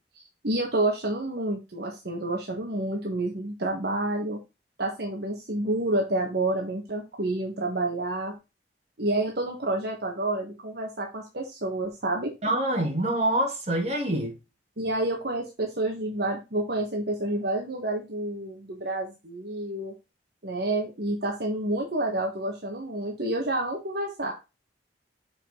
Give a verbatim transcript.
E eu tô gostando muito, assim, tô gostando muito mesmo do trabalho, tá sendo bem seguro até agora, bem tranquilo trabalhar. E aí eu tô num projeto agora de conversar com as pessoas, sabe? Ai, nossa, e aí? E aí eu conheço pessoas de vários, vou conhecendo pessoas de vários lugares do, do Brasil, né? E tá sendo muito legal, tô gostando muito, e eu já amo conversar.